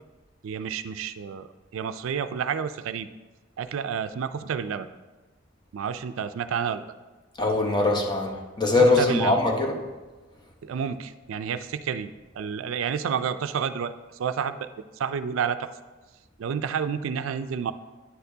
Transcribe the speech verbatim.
هي مش مش هي مصريه وكل حاجه بس غريب. اكله آه، اسمها كفته باللبن. ما اعرفش انت سمعت عنها ولا لا. اول مره اسمع عنه، ده زي كفته الرز باللبن. المعمر كده. ممكن يعني هي في السكه دي. ال- يعني لسه ما جربتهاش لغايه دلوقتي، بس هو صاحب صاحبي بيقول عليها تحفه. لو انت حابب ممكن ان احنا ننزل مع